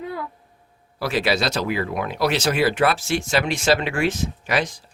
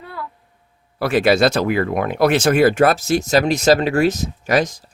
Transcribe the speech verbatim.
Okay, guys, that's a weird warning. Okay, so here, drop seat, seventy-seven degrees, guys.